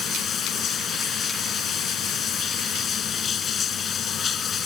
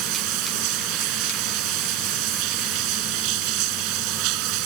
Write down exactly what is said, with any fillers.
(no speech)